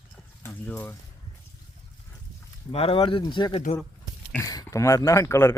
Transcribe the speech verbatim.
આમ જો મારે વાળ દે છે કે ધોરો તમારે ના કલર